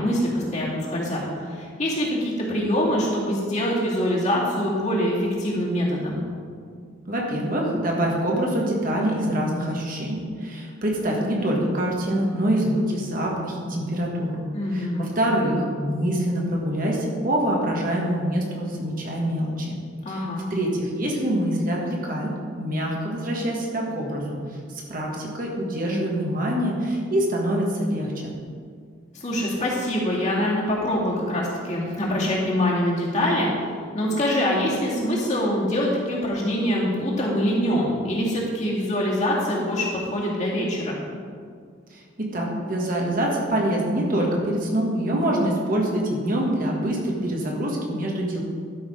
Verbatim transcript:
мысли постоянно ускользают. Есть ли какие-то приемы, чтобы сделать визуализацию более эффективным методом? Во-первых, добавь к образу детали из разных ощущений. Представь не только картину, но и звуки, запахи, температуру. Мгм. Во-вторых, мысленно прогуляйся по воображаемому месту, замечая мелочи. Ага. В-третьих, если мысли отвлекают, мягко возвращай себя к образу. С практикой удерживай внимание и становится легче. Слушай, спасибо. Я, наверное, попробую как раз-таки обращать внимание на детали. Но вот скажи, а есть ли смысл делать такие упражнения утром или днем? Или все-таки визуализация больше подходит для вечера? Итак, визуализация полезна не только перед сном, ее можно использовать и днем для быстрой перезагрузки между делами.